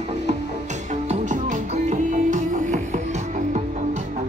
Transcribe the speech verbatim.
(no speech)